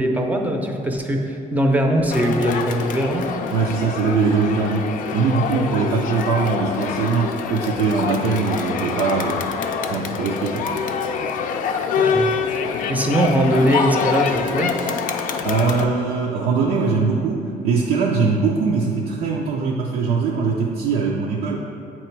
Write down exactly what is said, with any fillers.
Les parois, parce que dans le Vernon, c'est où il y a les Vernon du Vernon. Ouais, c'est ça, c'est là où il y a les Vernon. Nous, par contre, les Bergevins, forcément, comme c'était en appel, on ne pouvait pas faire les choses. Et sinon, randonnée, escalade, ouais. euh, Randonnée, ouais, j'aime beaucoup. Et escalade, j'aime beaucoup, mais ça fait très longtemps que je n'ai pas fait. J'en faisais quand j'étais petit avec mon école.